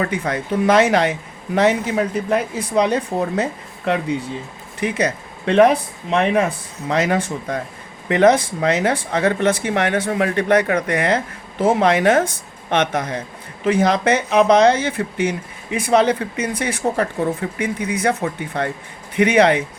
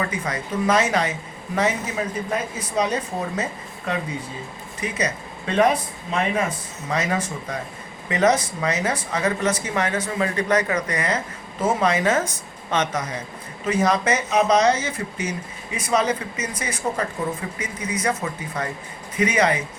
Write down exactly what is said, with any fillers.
Forty five, तो nine आए, nine की मल्टीप्लाई इस वाले फोर में कर दीजिए, ठीक है। प्लस माइनस माइनस होता है, प्लस माइनस, अगर प्लस की माइनस में मल्टीप्लाई करते हैं तो माइनस आता है। तो यहाँ पे अब आया ये फिफ्टीन, इस वाले फिफ्टीन से इसको कट करो, फिफ्टीन थ्री जा फोर्टी फाइव, थ्री आए